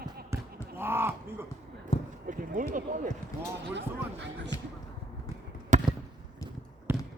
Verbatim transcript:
와, 이거. 머리가 떠네. 와, 머리 쏘면 안 돼.